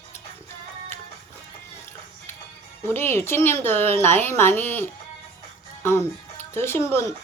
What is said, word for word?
우리 유치님들 나이 많이 음, 드신 분